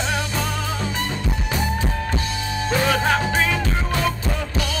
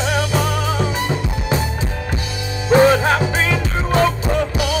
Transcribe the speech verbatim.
But I've been through Oklahoma.